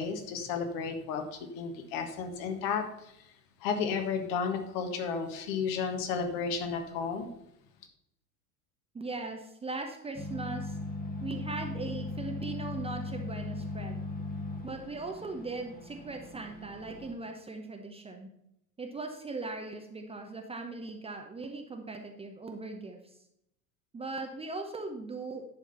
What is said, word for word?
ways to celebrate while keeping the essence intact. Have you ever done a cultural fusion celebration at home? Yes, last Christmas we had a Filipino Noche Buena spread, but we also did Secret Santa like in Western tradition. It was hilarious because the family got really competitive over gifts. But we also do